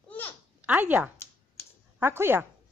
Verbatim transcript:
Aia. Aku ya.